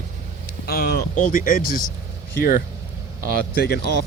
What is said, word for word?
uh, all the edges here are taken off.